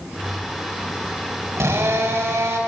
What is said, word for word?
(no speech)